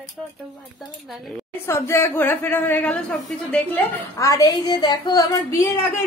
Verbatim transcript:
সব জায়গায় ঘোরাফেরা হয়ে গেল, সবকিছু দেখলে। আর এই যে দেখো আমার বিয়ের আগে